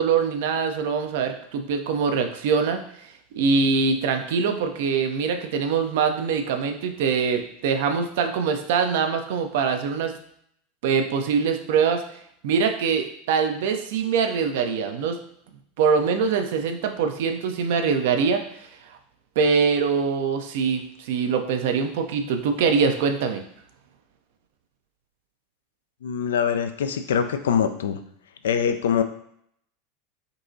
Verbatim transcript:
dolor ni nada, solo vamos a ver tu piel cómo reacciona. Y tranquilo porque mira que tenemos más medicamento y te, te dejamos tal como estás, nada más como para hacer unas eh, posibles pruebas. Mira que tal vez sí me arriesgaría, no, por lo menos el sesenta por ciento sí me arriesgaría, pero sí, sí lo pensaría un poquito. ¿Tú qué harías? Cuéntame. Mm, La verdad es que sí creo que como tú, eh, como